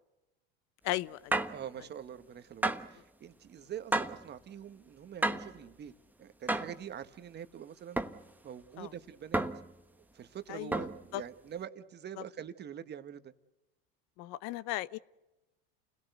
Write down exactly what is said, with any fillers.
ايوه ايوه اه ما شاء الله ربنا يخليهم. انت ازاي اصلا اقنعتيهم ان هم يعملوا شغل البيت؟ يعني ده الحاجه دي عارفين ان هي بتبقى مثلا موجوده اه في البنات في الفطره ايوه جواهم بالظبط يعني، انما انت ازاي بقى بالظبط. خليتي الولاد يعملوا ده؟ ما هو انا بقى ايه